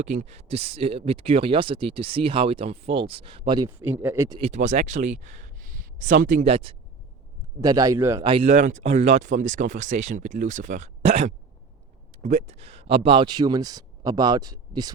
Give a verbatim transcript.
looking to, uh, with curiosity to see how it unfolds. But if in, it, it was actually something that that I learned. I learned a lot from this conversation with Lucifer, with about humans, about this